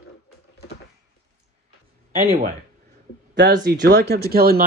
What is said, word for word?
Anyway, that's the Gillette Kept to Kelly